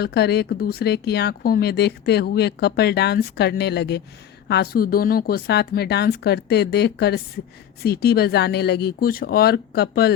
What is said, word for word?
कर एक दूसरे की आंखों में देखते हुए कपल डांस करने लगे। आंसू दोनों को साथ में डांस करते देखकर सीटी बजाने लगी। कुछ और कपल